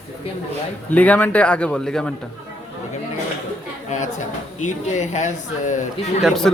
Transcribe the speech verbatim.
লিগামেন্টে আগে বল লিগামেন্টটা। Ligamento. Achha. It has uh, two capsule.